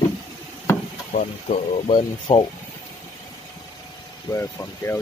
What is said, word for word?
Phần cửa bên phụ. Về phần keo